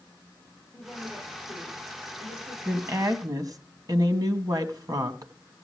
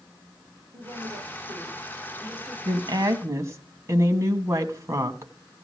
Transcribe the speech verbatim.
And Agnes in a new white frock.